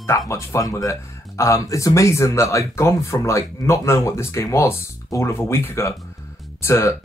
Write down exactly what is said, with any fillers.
that much fun with it. Um, it's amazing that I've gone from like not knowing what this game was all of a week ago to